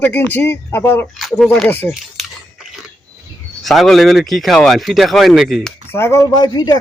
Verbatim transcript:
কিনছি আবার রোজা গেছে। ছাগল এগুলো কি খাওয়ান? পিঠা খাওয়ান নাকি? ছাগল ভাই পিঠা